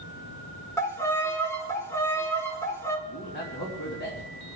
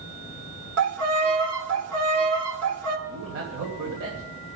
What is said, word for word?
Ooh, time to hope for the best.